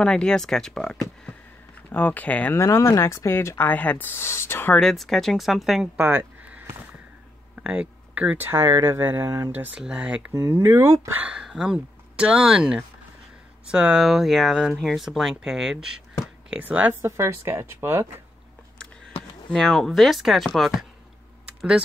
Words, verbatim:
An idea sketchbook. Okay, and then on the next page I had started sketching something, but I grew tired of it and I'm just like, nope, I'm done. So yeah, then here's the blank page. Okay, so that's the first sketchbook. Now this sketchbook,